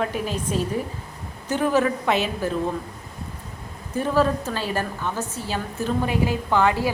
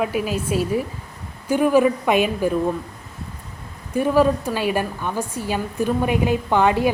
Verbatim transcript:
பாட்டினை செய்து திருவருட்பயன் பெறுவோம். திருவருட்துணையுடன் அவசியம் திருமுறைகளை பாடி